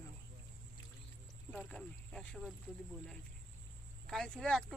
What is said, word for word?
দরকার নেই, একশো বার যদি বলে আছে কাজ ছিল একটু